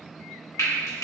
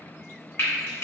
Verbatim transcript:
(no speech)